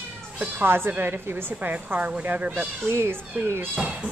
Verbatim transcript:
the cause of it, if he was hit by a car or whatever, but please, please